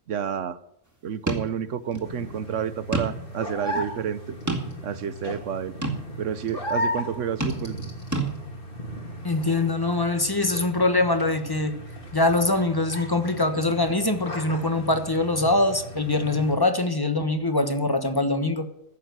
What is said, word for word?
ya el, como el único combo que he encontrado ahorita para hacer algo diferente. Así este de pádel. Pero sí, ¿hace cuánto juegas fútbol? Entiendo, no, Manuel, sí, eso es un problema, lo de que ya los domingos es muy complicado que se organicen porque si uno pone un partido los sábados, el viernes se emborrachan y si es el domingo igual se emborrachan para el domingo.